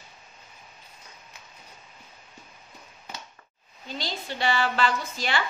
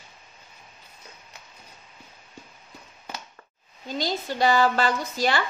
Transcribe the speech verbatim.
Ini sudah bagus ya.